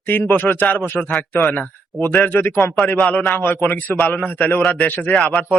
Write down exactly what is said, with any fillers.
তিন বছর চার বছর থাকতে হয় না। ওদের যদি কোম্পানি ভালো না হয়, কোনো কিছু ভালো না হয়, তাহলে ওরা দেশে যেয়ে আবার